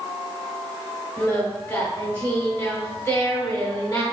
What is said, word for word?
Look, guys, you know they're really nice.